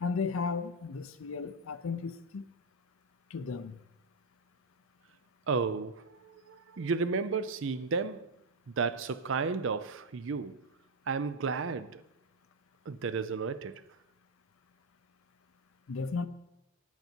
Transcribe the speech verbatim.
and they have this real authenticity to them. Oh, you remember seeing them? That's so kind of you. I'm glad they resonated. Definitely.